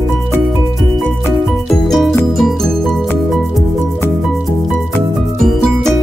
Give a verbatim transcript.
(no speech)